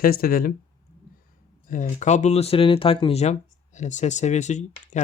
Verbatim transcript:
test edelim. E, kablolu sireni takmayacağım. E, ses seviyesi